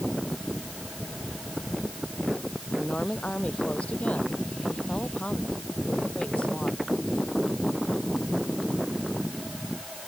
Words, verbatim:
The Norman army closed again and fell upon them with great slaughter.